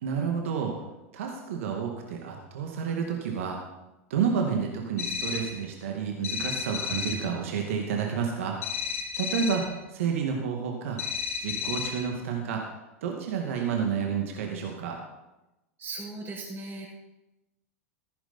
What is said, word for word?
なるほど。タスクが多くて圧倒されるときは、どの場面で特にストレスでしたり、難しさを感じるか教えていただけますか？例えば、整理の方法か、実行中の負担か、どちらが今の悩みに近いでしょうか？そうですね。